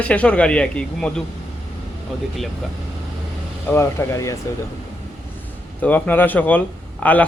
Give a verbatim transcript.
শেষর গাড়ি আর কি মধু ও দেখিলাম আবার একটা গাড়ি আছে ও দেখো। তো আপনারা সকল আলা